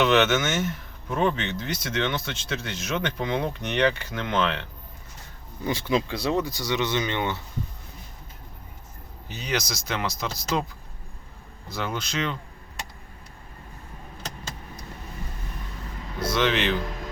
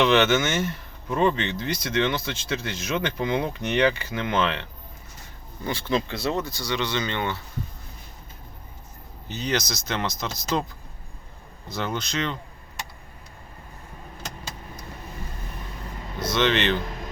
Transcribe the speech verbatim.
Заведений, пробіг двісті дев'яносто чотири тисячі, жодних помилок ніяких немає. Ну, з кнопки заводиться, зрозуміло. Є система старт-стоп, заглушив, завів.